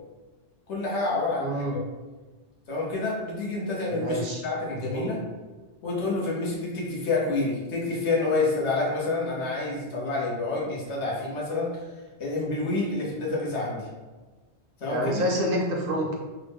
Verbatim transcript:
كل حاجه عباره عن مهمه. تمام كده، بتيجي انت تعمل الميثود ماشي. بتاعتك الجميله، وتقول له في الميثود دي تكتب فيها كويري، تكتب فيها ان هو يستدعى لك مثلا، انا عايز يطلع لي البيانات بيستدعى فيه مثلا الامبلوي اللي في الداتابيز عندي. تمام يعني كده. زي سيلكت فروم.